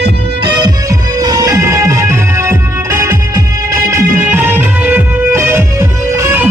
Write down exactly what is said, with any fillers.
(no speech)